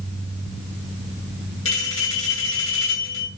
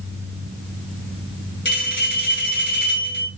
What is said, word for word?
(no speech)